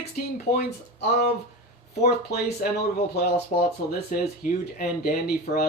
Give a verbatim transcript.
sixteen points of fourth place and out of a playoff spot, so this is huge and dandy for us.